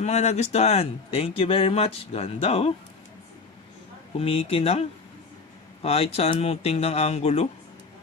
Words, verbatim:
mga nagustuhan. Thank you very much. Ganda oh. Kumikinang. Kahit saan mo tingnan ang angulo.